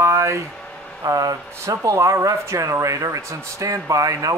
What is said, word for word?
Uh, simple R F generator. It's in standby, no